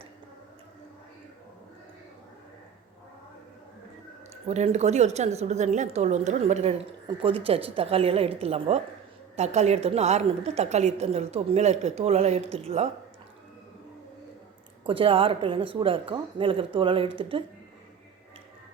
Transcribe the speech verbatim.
ஒரு ரெண்டு கொதி வச்சு அந்த சுடு தண்ணியில் தோல் வந்துடும். இந்த மாதிரி கொதிச்சாச்சு. தக்காளியெல்லாம் எடுத்துடலாம்போ. தக்காளி எடுத்துடணும். ஆறுன்னு விட்டு தக்காளி அந்த தோ மேலே இருக்கிற தோலெல்லாம் எடுத்துடலாம். கொஞ்சம் ஆறட்டும், இல்லைன்னா சூடாக இருக்கும். மேலே இருக்கிற தோலெல்லாம் எடுத்துகிட்டு